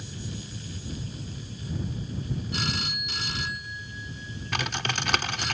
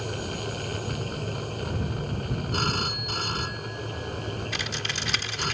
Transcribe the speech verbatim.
(no speech)